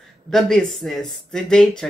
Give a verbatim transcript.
the business, the data